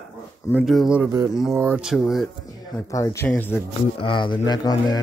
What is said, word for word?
I'm gonna do a little bit more to it. I probably change the uh, the neck on there.